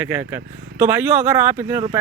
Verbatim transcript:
कहकर। तो भाइयों अगर आप इतने रुपए